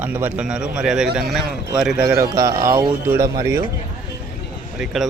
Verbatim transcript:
అందుబాటులో ఉన్నారు. మరి అదేవిధంగానే వారి దగ్గర ఒక ఆవు దూడ మరియు మరి ఇక్కడ